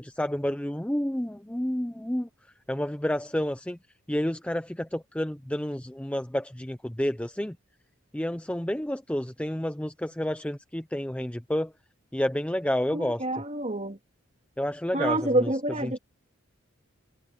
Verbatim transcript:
gente sabe, um barulho. Uh, uh, uh, é uma vibração assim. E aí os caras ficam tocando, dando uns- umas batidinhas com o dedo assim. E é um som bem gostoso. Tem umas músicas relaxantes que tem o handpan. E é bem legal, eu Que gosto. legal. Eu acho legal Nossa, eu essas vou músicas. procurar.